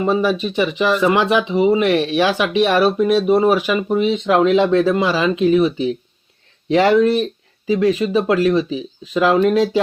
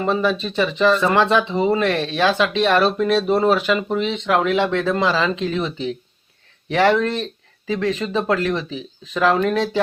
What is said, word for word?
संबंधांची चर्चा समाजात होऊ नये यासाठी आरोपीने दोन वर्षांपूर्वी श्रावणीला बेदम मारहाण केली होती. यावेळी ती बेशुद्ध पडली होती. श्रावणीने त्या